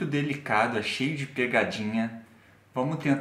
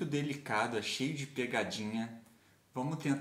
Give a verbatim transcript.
delicado, é cheio de pegadinha. Vamos tentar